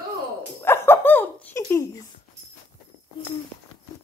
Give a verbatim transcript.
Oh, jeez.